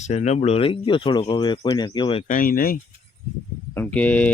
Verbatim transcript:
નબળો રહી ગયો થોડોક, હવે કોઈને કહેવાય કાંઈ નહીં, કારણ કે